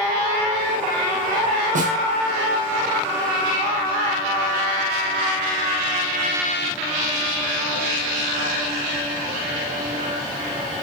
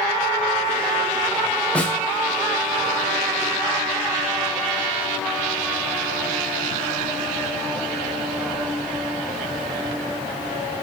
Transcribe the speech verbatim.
(no speech)